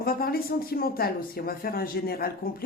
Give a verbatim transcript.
On va parler sentimental aussi, on va faire un général complet.